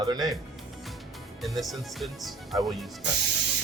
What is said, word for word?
Another name. In this instance, I will use Ken.